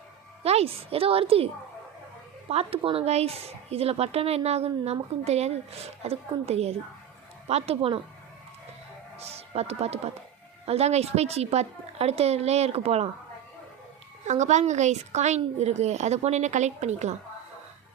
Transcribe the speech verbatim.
Guys ஏதோ வருது, பார்த்து போனோம் கைஸ். இதில் பட்டனா என்ன ஆகுன்னு நமக்கும் தெரியாது, அதுக்கும் தெரியாது. பார்த்து போனோம், பார்த்து பார்த்து பார்த்து அதுதான் கைஸ் போயிடுச்சு. பார்த்து அடுத்த லேயருக்கு போகலாம். அங்கே பாருங்கள் கைஸ் காயின் இருக்குது, அதை போனேன்னே கலெக்ட் பண்ணிக்கலாம்.